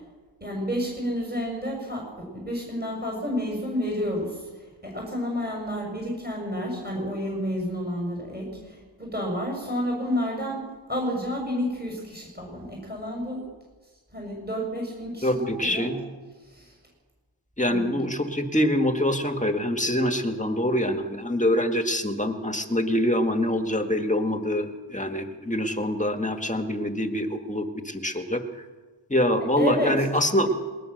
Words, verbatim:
Yani beş binin üzerinde, beş binden fazla mezun veriyoruz. E, atanamayanlar, birikenler, hani o yıl mezun olanlara ek, bu da var. Sonra bunlardan alacağı bin iki yüz kişi falan. E kalan bu hani dört beş bin kişi. dört bin kişi. Yani bu çok ciddi bir motivasyon kaybı. Hem sizin açınızdan doğru yani, hem de öğrenci açısından aslında geliyor ama ne olacağı belli olmadığı, yani günün sonunda ne yapacağını bilmediği bir okulu bitirmiş olacak. Ya vallahi evet. Yani aslında